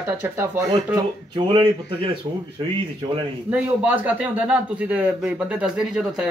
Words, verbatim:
छट्टा छट्टा for चोलनी पुत्र जेड़े सूई दी चोलनी नहीं वो बाज कहते हुंदा ना तुसी ते बंदे दसदे नहीं जदों